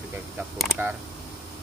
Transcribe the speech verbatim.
juga kita bongkar